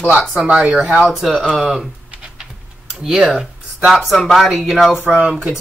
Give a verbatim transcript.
block somebody, or how to, um, yeah, stop somebody, you know, from continuing